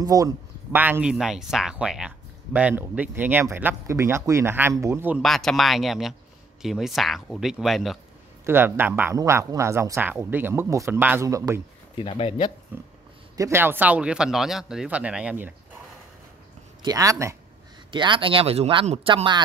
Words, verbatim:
vôn ba nghìn này xả khỏe, bền ổn định thì anh em phải lắp cái bình ắc quy là hai mươi bốn vôn ba trăm mai anh em nhé, thì mới xả ổn định bền được. Tức là đảm bảo lúc nào cũng là dòng xả ổn định ở mức một phần ba dung lượng bình thì là bền nhất. Tiếp theo sau cái phần đó nhá, là đến phần này này anh em nhìn này. Cái át này. Cái át anh em phải dùng át một trăm A